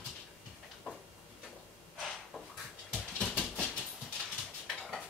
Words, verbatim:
(no speech)